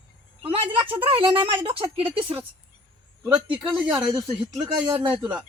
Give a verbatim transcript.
मग माझ्या लक्षात राहिलं नाही, माझ्या डोक्यात किड तिसरंच. तुला तिकडलं झाड आहे दुसरं, हितलं काय झाड नाही तुला.